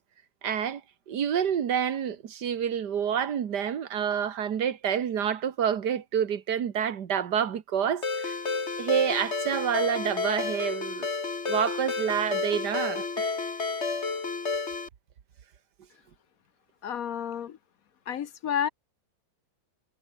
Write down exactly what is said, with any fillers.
And even then she will warn them a hundred times not to forget to return that dabba, because hey, अच्छा वाला डब्बा है, वापस ला देना. Uh, I swear